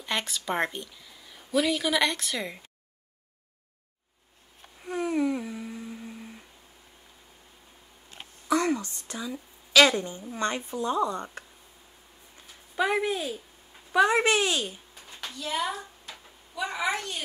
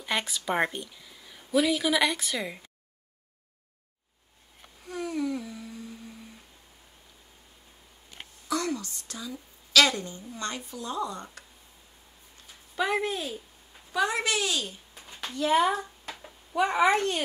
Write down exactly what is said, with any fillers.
Ask Barbie. When are you gonna ask her? Hmm. Almost done editing my vlog. Barbie! Barbie! Yeah? Where are you?